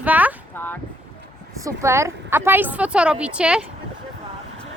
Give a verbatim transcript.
Dwa? Tak. Super. A Państwo co robicie?